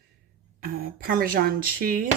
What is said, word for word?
uh, Parmesan cheese.